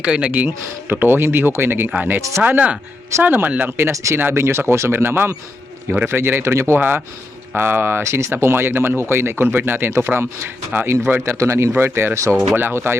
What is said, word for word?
kayo naging totoo, hindi ho kayo naging honest. Sana, sana man lang pinas sinabi nyo sa customer na, ma'am, yung refrigerator nyo po ha, uh, since na pumayag naman ho kayo na i-convert natin ito from uh, inverter to non-inverter, so wala ho tayo